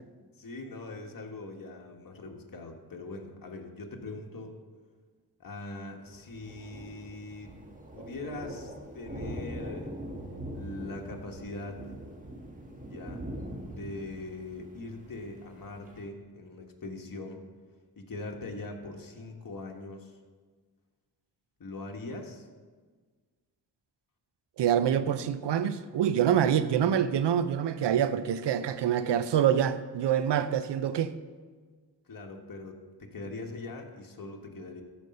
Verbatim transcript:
Sí, no, es algo ya más rebuscado. Pero bueno, a ver, yo te pregunto, ah, si pudieras tener la capacidad ya de irte a Marte en una expedición y quedarte allá por cinco años, ¿lo harías? Quedarme yo por cinco años. Uy, yo no me haría, yo no me, yo no, yo no me quedaría porque es que acá que me voy a quedar solo ya, yo en Marte haciendo qué. Claro, pero te quedarías allá y solo te quedaría